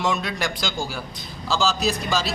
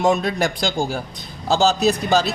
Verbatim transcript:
Mounted knapsack हो गया। अब आती है इसकी बारी